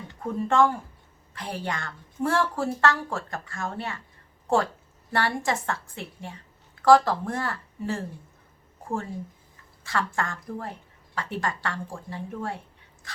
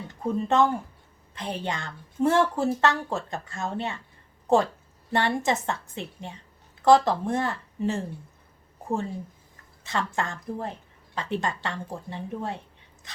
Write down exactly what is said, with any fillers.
คุณต้องพยายามเมื่อคุณตั้งกฎกับเขาเนี่ยกฎนั้นจะศักดิ์สิทธิ์เนี่ยก็ต่อเมื่อหนึ่งคุณทำตามด้วยปฏิบัติตามกฎนั้นด้วย